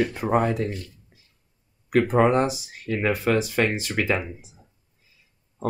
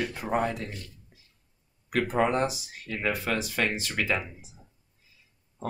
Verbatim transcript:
providing good products in the first thing to be done.